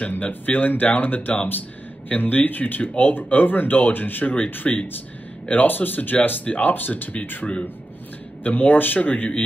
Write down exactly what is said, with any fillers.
that feeling down in the dumps can lead you to over overindulge in sugary treats, it also suggests the opposite to be true. The more sugar you eat,